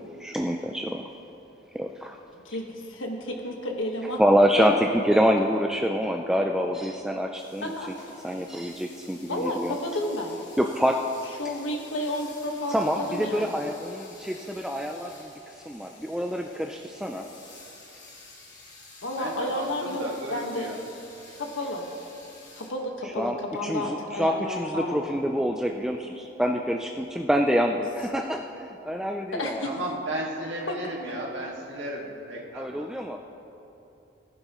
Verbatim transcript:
Şunu da acaba? Yok. Sen teknik eleman. Vallahi şu an teknik eleman gibi uğraşıyorum ama galiba odayı sen açtığın için sen yapabileceksin gibi geliyor. Yok fark. Tamam, bir de böyle ayarların içerisinde böyle ayarlar gibi bir kısım var. Bir oraları bir karıştırsana. Vallahi ayarlar bende kapalı. Kapalı kapalı şu an kapalı. Üçümüz, şu an üçümüzün de profilinde bu olacak biliyor musunuz? Ben de yukarı çıktığım için ben de yalnız. Önemli değil ama. Tamam ben silebilirim ya, ben silerim. Ha öyle oluyor mu?